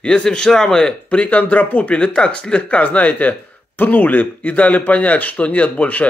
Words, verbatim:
Если вчера мы приконтрапупили, так слегка, знаете, пнули и дали понять, что нет больше